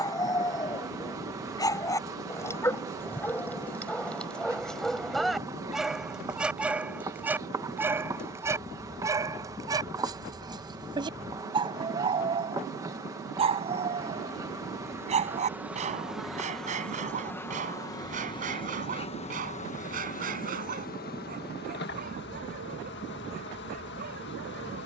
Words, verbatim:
(no speech)